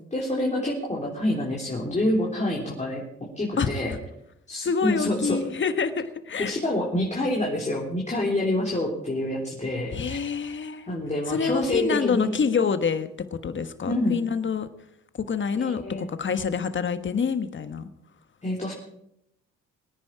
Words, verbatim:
で、それが結構な単位なんですよ。じゅうご単位とかで大きくて。すごい大きい。そうそう。で、しかもにかいなんですよ。にかいやりましょうっていうやつで。へえ。なんで、まあ、それは強フィンランドの制的に、企業でってことですか？フィンランうん。ド国内のどこかえーっ会社でと、働いてね、みたいな。えーっと、